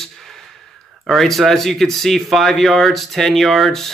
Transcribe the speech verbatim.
All right, so as you can see, five yards, ten yards,